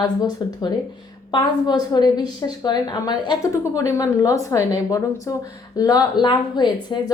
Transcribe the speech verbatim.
পাঁচ বছর ধরে পাঁচ বছরে বিশ্বাস করেন আমার এতটুকু পরিমাণ লস হয় নাই, বরঞ্চ লাভ হয়েছে।